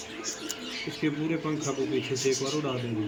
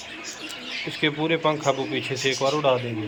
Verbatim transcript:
इसके पूरे पंख आपको पीछे से एक बार उड़ा देंगे।